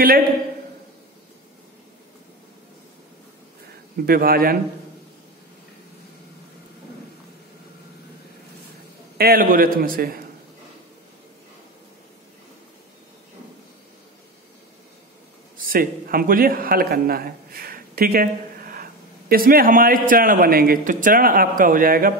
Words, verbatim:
विभाजन एल्गोरिथम से से हमको ये हल करना है। ठीक है, इसमें हमारे चरण बनेंगे, तो चरण आपका हो जाएगा